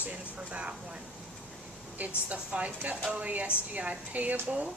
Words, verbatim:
in for that one. It's the FICA O A S D I payable